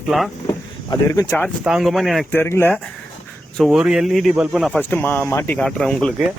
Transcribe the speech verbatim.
அது வரைக்கும் சார்ஜ் தாங்குமான்னு எனக்கு தெரியல. ஸோ ஒரு எல்இடி பல்பு நான் ஃபஸ்ட்டு மா மாட்டி காட்டுறேன் உங்களுக்கு.